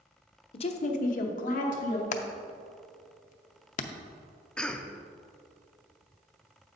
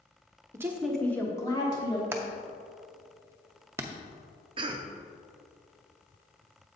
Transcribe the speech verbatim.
It just makes me feel glad to be alive.